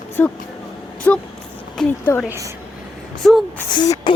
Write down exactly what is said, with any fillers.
Sub, suscriptores. Suscriptores.